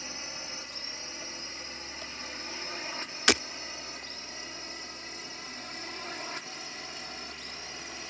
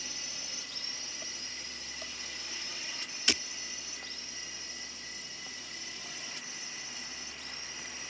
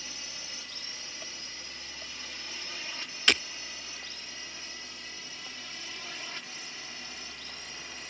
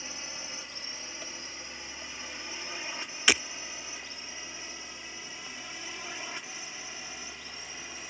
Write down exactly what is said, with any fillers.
(no speech)